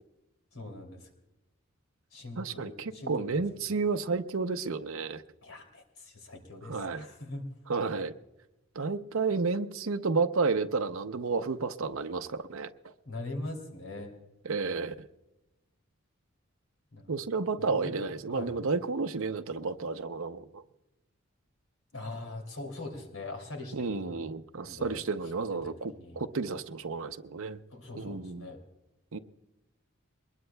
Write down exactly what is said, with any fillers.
そうなんです。シン確かにプル、シンプ結構、めんルなんですけど。つゆは最強ですよね。いや、めんつゆ最強です。はい。はい。大体、めんつゆとバター入れたら何でも和風パスタになりますからね。なりますね。ええなんか、それはバターは入れないですね。まあはい。でも大根おろし入れるんだったらバター邪魔だもああ、そうそうですね。あっさりしんな。てるうん。あっさりしてのるのにわざわざこ、こってりさせてもしょうがないですもんね。そうそううそうですん。ね。うん